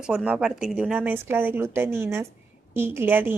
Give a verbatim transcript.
forma a partir de una mezcla de glutaminas y gliadina.